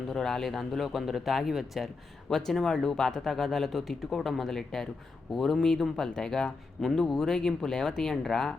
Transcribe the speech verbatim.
అందరూ రాలేదు. అందులో కొందరు తాగి వచ్చారు. వచ్చిన వాళ్ళు పాత తగాదాలతో తిట్టుకోవడం మొదలెట్టారు. ఊరు మీదుంపలు తెగ ముందు ఊరేగింపు లేవతీయండ్రా